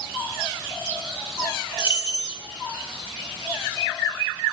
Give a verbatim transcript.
(no speech)